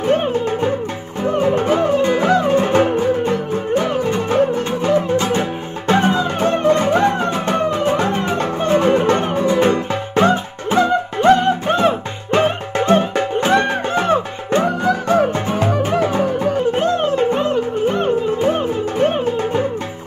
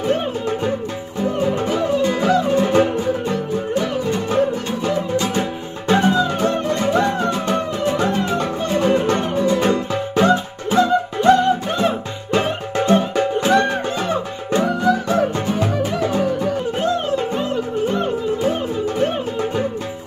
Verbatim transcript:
(no speech)